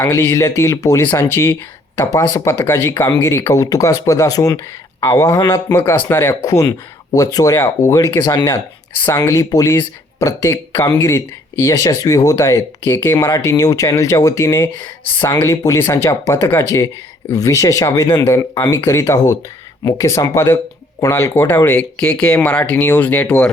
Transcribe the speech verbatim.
सांगली जिल्ह्यातील पोलिसांची तपास पथकाची कामगिरी कौतुकास्पद असून आव्हानात्मक असणाऱ्या खून व चोऱ्या उघडकीस आणण्यात सांगली पोलीस प्रत्येक कामगिरीत यशस्वी होत आहेत। के के मराठी न्यूज चॅनलच्या वतीने सांगली पोलिसांच्या पथकाचे विशेष अभिनंदन आम्ही करीत आहोत। मुख्य संपादक कुणाल कोठावळे, के के मराठी न्यूज नेटवर्क।